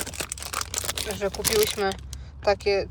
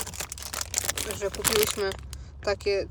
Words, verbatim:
że kupiłyśmy takie